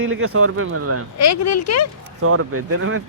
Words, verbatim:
Reel के सौ रुपए मिल रहे हैं। एक रील के सौ रुपए, दिन में